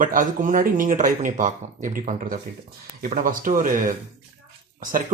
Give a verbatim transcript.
But அதுக்கு முன்னாடி நீங்கள் ட்ரை பண்ணி பார்க்கணும் எப்படி பண்ணுறது அப்படின்ட்டு. இப்போ நான் ஃபஸ்ட்டு ஒரு சர்க்கியூட்